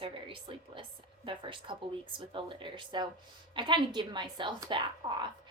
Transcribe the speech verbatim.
they're very sleepless the first couple weeks with the litter. So I kind of give myself that off.